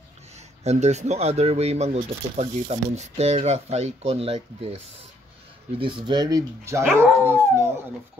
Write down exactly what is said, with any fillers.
And there's no other way mango to propagate a Monstera thycon like this with this very giant leaf, no? And of course